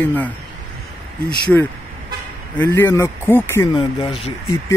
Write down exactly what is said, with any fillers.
Еще Лена Кукина даже и